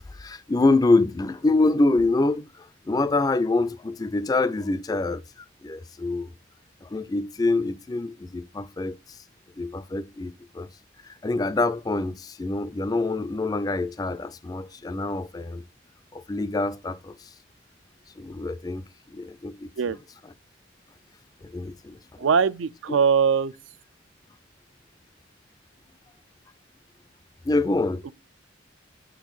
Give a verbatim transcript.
even though even though you know, no matter how you want to put it, a child is a child. Yeah, so I think eighteen, eighteen is a perfect is a perfect age because I think at that point, you know, you're no no longer a child as much. You're now of um, of legal status. So I think yeah, I think Yes. eighteen is fine. I think eighteen is fine. Why? Because Yeah, go on.